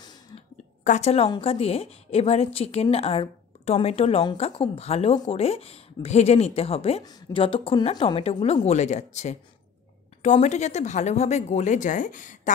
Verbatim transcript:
কাঁচা লঙ্কা দিয়ে এবারে চিকেন আর টমেটো লঙ্কা খুব ভালো করে ভেজে নিতে হবে যতক্ষণ না টমেটোগুলো গলে যাচ্ছে। টমেটো যাতে ভালোভাবে গলে যায়